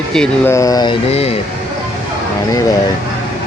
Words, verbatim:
กินเลยนี่มานี่เลย